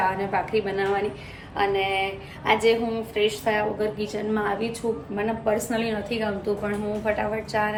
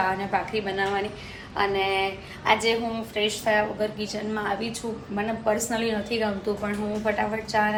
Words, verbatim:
અને ભાખરી બનાવવાની. અને આજે હું ફ્રેશ થયા વગર કિચનમાં આવી છું. મને પર્સનલી નથી ગમતું, પણ હું ફટાફટ ચા